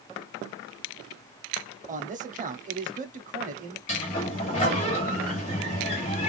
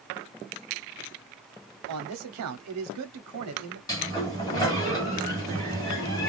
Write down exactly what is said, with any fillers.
On this account, it is good to corn it in...